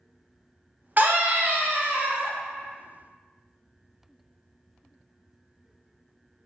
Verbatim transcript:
(no speech)